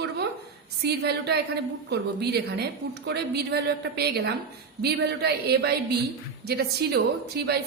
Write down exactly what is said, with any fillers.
করব সির ভ্যালুটা এখানে পুট করব, বির এখানে পুট করে বির ভ্যালু একটা পেয়ে গেলাম। বির ভ্যালুটা এ বাই বি যেটা ছিল থ্রি বাই